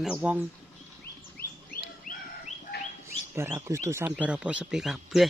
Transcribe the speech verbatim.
nek wong bar Agustusan bar apa sepi kabeh.